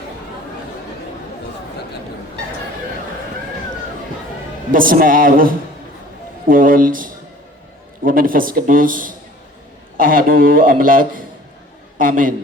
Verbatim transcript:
በስመ አብ ወወልድ ወመንፈስ ቅዱስ አሐዱ አምላክ አሜን።